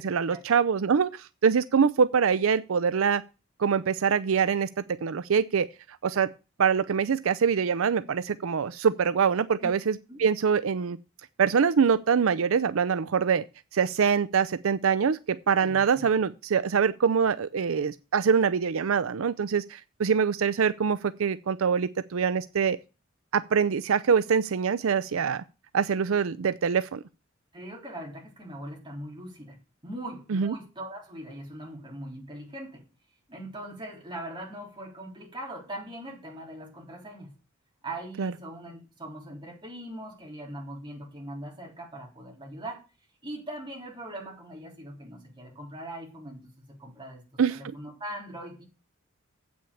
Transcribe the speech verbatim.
a los chavos, ¿no? Entonces, ¿cómo fue para ella el poderla como empezar a guiar en esta tecnología? Y que, o sea, para lo que me dices que hace videollamadas, me parece como superguau, ¿no? Porque a veces Ujú. pienso en personas no tan mayores, hablando a lo mejor de sesenta, setenta años, que para nada Ujú. saben ut sa saber cómo, eh, hacer una videollamada, ¿no? Entonces, pues sí me gustaría saber cómo fue que con tu abuelita tuvieron este aprendizaje o esta enseñanza hacia hacia el uso del del teléfono. Te digo que la ventaja es que mi abuela está muy lúcida, muy, Ujú. muy toda su vida, y es una mujer muy inteligente. Entonces, la verdad no fue complicado. También el tema de las contraseñas. Ahí Claro. son somos entre primos, que ahí andamos viendo quién anda cerca para poderla ayudar. Y también el problema con ella ha sido que no se quiere comprar iPhone, entonces se compra de estos teléfonos Android y